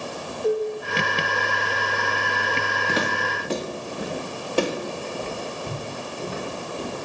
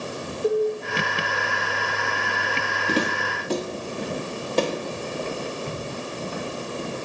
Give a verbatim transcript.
(no speech)